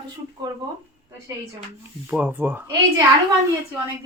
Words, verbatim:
Shoot করব তো সেই জন্য। বাহ বাহ, এই যে আরো বানিয়েছি অনেক